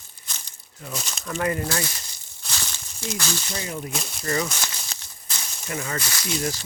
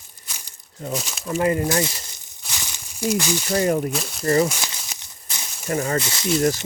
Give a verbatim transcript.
So I made a nice easy trail to get through. Kind of hard to see this